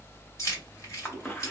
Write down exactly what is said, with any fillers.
(no speech)